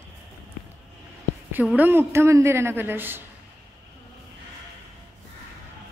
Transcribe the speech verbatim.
केवढं मोठं मंदिर आहे ना कलश.